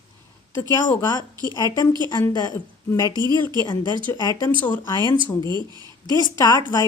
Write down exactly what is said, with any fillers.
तो क्या होगा कि एटम के अंदर, मटेरियल के अंदर जो एटम्स और आयंस होंगे, दे स्टार्ट